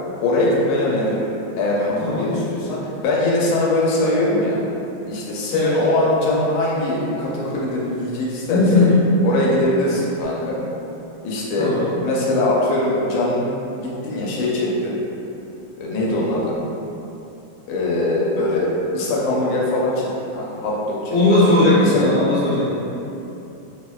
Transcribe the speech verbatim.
Oraya gitmeni öneririm. Eğer hata veriyorsa. Ben yine sana böyle sayıyorum ya. İşte sen o an canın hangi kategoride yiyecek istersen oraya gidebilirsin kanka. İşte mesela atıyorum canım gittin ya şey çektin. Neydi onun adı? Ee, böyle ıslak hamburger falan çektin. Hot dog çektin. Onu da soracak mesela.